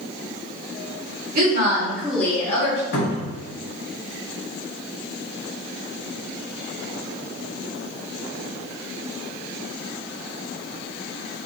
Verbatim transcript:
Gutmann, Cooley, and others.